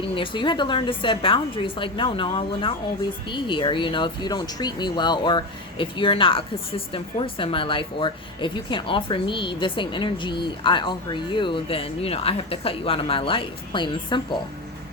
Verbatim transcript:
there. So you had to learn to set boundaries. Like, no, no, I will not always be here. You know, if you don't treat me well, or if you're not a consistent force in my life, or if you can't offer me the same energy I offer you, then, you know, I have to cut you out of my life, plain and simple.